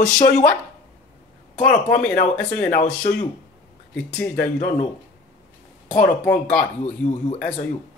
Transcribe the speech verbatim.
will show you what? Call upon me and I will answer you and I will show you the things that you don't know. Call upon God, he will, he will, he will answer you.